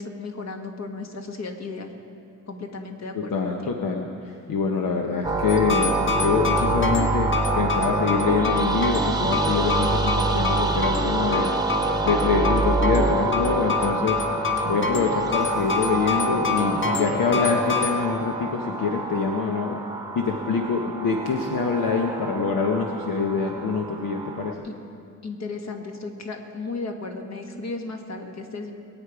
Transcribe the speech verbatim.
mejorando por nuestra sociedad ideal. Completamente de acuerdo Total, contigo. total. Y bueno, la verdad es que yo sinceramente pensaba seguir leyendo contigo, pensaba seguir viendo esta conversación porque era tema de, de, de otros días, ¿sabes? Entonces voy a aprovechar para seguirlo leyendo y ya que hablas de este tema un ratito, si quieres te llamo de nuevo y te explico de qué se habla ahí para lograr una sociedad ideal, una utopía, ¿te parece? Y interesante, estoy cla- muy de acuerdo. Me escribes más tarde, que estés